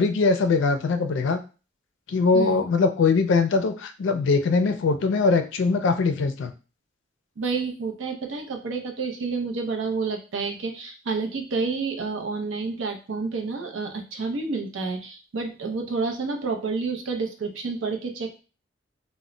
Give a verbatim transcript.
भी कि ऐसा बेकार था ना कपड़े का कि वो हम्म। मतलब कोई भी पहनता तो मतलब देखने में फोटो में और एक्चुअल में काफी डिफरेंस था। भाई होता है, पता है कपड़े का तो इसीलिए मुझे बड़ा वो लगता है कि हालांकि कई ऑनलाइन प्लेटफॉर्म पे ना अ, अच्छा भी मिलता है, बट वो थोड़ा सा ना प्रॉपरली उसका डिस्क्रिप्शन पढ़ के चेक